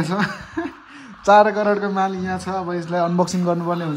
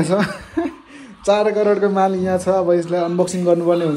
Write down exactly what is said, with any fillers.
चार करोडको माल यहाँ छ अब यसलाई अनबक्सिङ गर्नुपर्ने हुन्छ